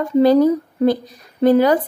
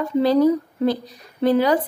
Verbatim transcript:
of many mi minerals